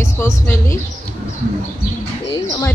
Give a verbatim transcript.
Esposo feliz. E a